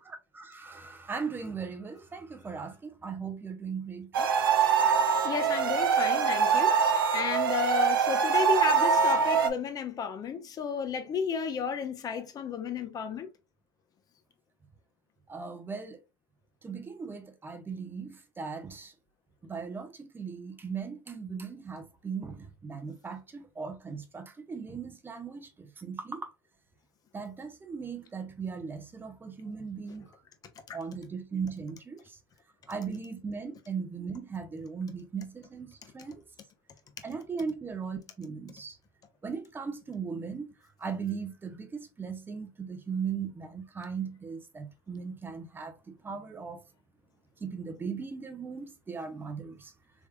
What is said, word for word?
I'm doing very well. Thank you for asking. I hope you're doing great too. Yes, I'm doing fine, thank you. And uh, so today we have this topic, women empowerment. So let me hear your insights on women empowerment. Uh, well, to begin with, I believe that biologically men and women have been manufactured or constructed in layman's language differently. That doesn't make that we are lesser of a human being on the different genders. I believe men and women have their own weaknesses and strengths, and at the end, we are all humans. When it comes to women, I believe the biggest blessing to the human mankind is that women can have the power of keeping the baby in their wombs. They are mothers.